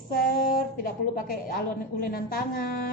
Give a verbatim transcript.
tidak perlu pakai ulenan tangan.